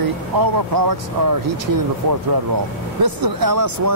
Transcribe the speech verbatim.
All of our products are heat treated before thread roll. This is an L S one